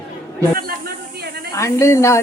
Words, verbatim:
आणली ना